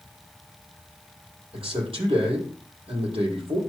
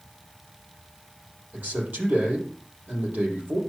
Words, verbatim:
except today and the day before.